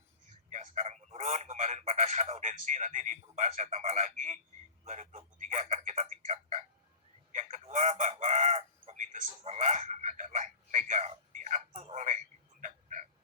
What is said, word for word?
yang sekarang menurun kemarin pada saat audiensi, nanti di perubahan saya tambah lagi, dua ribu dua puluh tiga akan kita tingkatkan. Yang kedua, bahwa komite sekolah adalah legal, diatur oleh undang-undang.